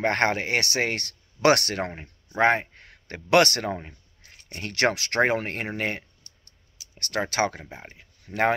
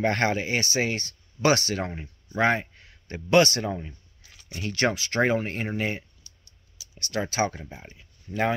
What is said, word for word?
about how the S As busted on him, right? They busted on him. And he jumped straight on the internet and started talking about it. Now,